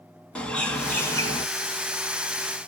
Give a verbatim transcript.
(no speech)